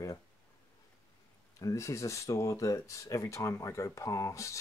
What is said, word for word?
And this is a store that every time I go past